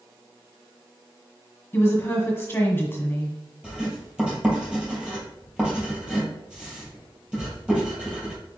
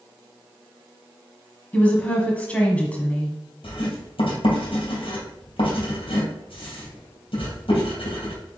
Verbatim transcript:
He was a perfect stranger to me.